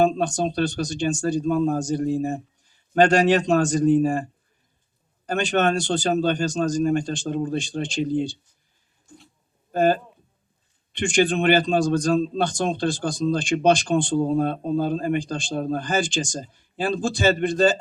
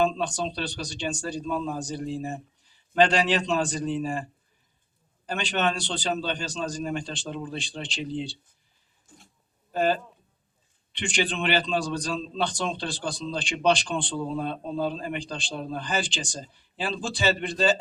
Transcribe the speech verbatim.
Naxçıvan Muxtar Respublikası Gənclər İdman Nazirliyinə, Mədəniyyət Nazirliyinə, Əmək və Əhalinin Sosial Müdafiəsi Nazirliyinin əməkdaşları burada iştirak edir. Və Türkiyə Cümhuriyyətinin Azərbaycan Naxçıvan Muxtar Respublikasındakı baş konsulluğuna, onların əməkdaşlarına, hər kəsə. Yəni bu tədbirdə